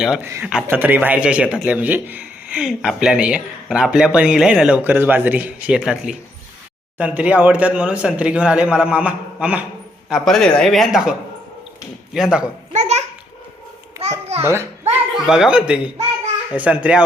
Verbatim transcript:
आत्ता तरी बाहेरच्या शेतातल्या म्हणजे आपल्या नाही आहे, पण आपल्या पण येईल आहे ना लवकरच बाजरी शेतातली. संत्री आवडतात म्हणून संत्री घेऊन आले मला मामा. मामा हा परत येतात. हे विहान दाखव, विहान दाखव. बघा बघा म्हणते की संत्री